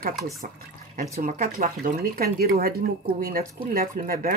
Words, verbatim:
كتلصق. هانتوما كتلاحظوا ملي كنديروا هاد المكونات كلها في الماء بارد